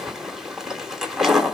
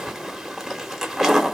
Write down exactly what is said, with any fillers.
(no speech)